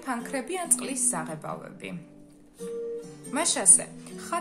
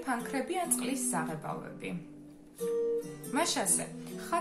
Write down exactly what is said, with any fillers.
ფანქრები ან წყლის საღებავები. მაშასე